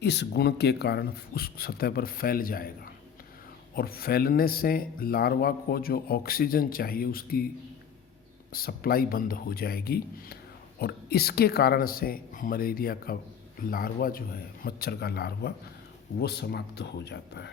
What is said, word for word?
इस गुण के कारण उस सतह पर फैल जाएगा और फैलने से लार्वा को जो ऑक्सीजन चाहिए उसकी सप्लाई बंद हो जाएगी और इसके कारण से मलेरिया का लार्वा जो है, मच्छर का लार्वा, वो समाप्त हो जाता है।